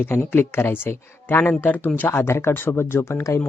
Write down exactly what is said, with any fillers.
ठिकाणी क्लिक करायचं आहे. त्यानंतर तुमच्या आधार कार्डसोबत जो पण काही